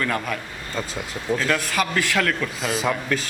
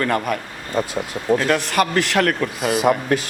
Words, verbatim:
না ভাই। আচ্ছা আচ্ছা, এটা ছাব্বিশ সালে করতে হবে। ছাব্বিশ